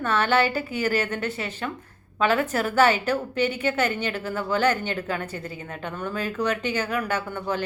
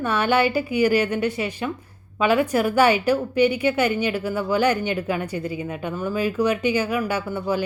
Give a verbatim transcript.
നാലായിട്ട് കീറിയതിൻ്റെ ശേഷം വളരെ ചെറുതായിട്ട് ഉപ്പേരിക്കൊക്കെ അരിഞ്ഞെടുക്കുന്ന പോലെ അരിഞ്ഞെടുക്കുകയാണ് ചെയ്തിരിക്കുന്നത് കേട്ടോ. നമ്മൾ മെഴുക്ക് പുരട്ടിക്കൊക്കെ ഉണ്ടാക്കുന്ന പോലെ